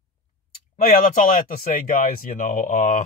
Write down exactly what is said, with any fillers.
But yeah, that's all I had to say, guys. You know, uh,